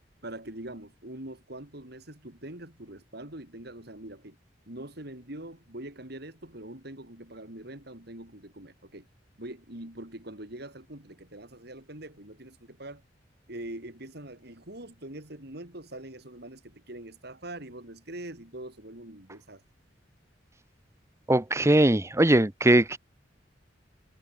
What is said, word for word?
para que, digamos, unos cuantos meses tú tengas tu respaldo y tengas, o sea, mira, ok, no se vendió, voy a cambiar esto, pero aún tengo con qué pagar mi renta, aún tengo con qué comer, ok, voy, y porque cuando llegas al punto de que te lanzas hacia lo pendejo y no tienes con qué pagar, eh, empiezan a, y justo en ese momento salen esos manes que te quieren estafar y vos les crees y todo se vuelve un desastre. Ok, oye, qué,